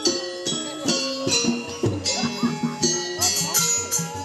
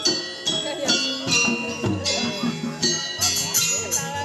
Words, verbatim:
(no speech)